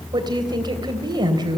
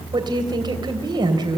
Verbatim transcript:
What do you think it could be, Andrew?